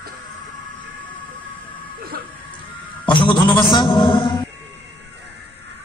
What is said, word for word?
অসংখ্য ধন্যবাদ স্যার।